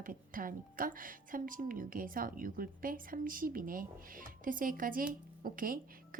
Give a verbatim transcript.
베타니까 삼십육에서 육을 빼 삼십이네. 됐어? 여기까지? 오케이.